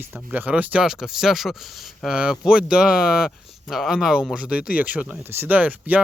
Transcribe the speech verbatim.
там, бляха, розтяжка, вся, що е, вплоть до аналу може дойти, якщо, знаєте, сідаєш п'яний,